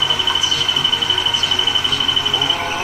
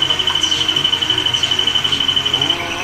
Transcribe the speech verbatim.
(no speech)